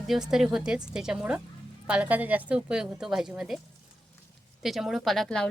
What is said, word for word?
दिवस तरी होतेच, त्याच्यामुळं पालकाचा जास्त उपयोग होतो भाजीमध्ये, त्याच्यामुळं पालक लाव